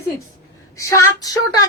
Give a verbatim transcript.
সাতশো টাকা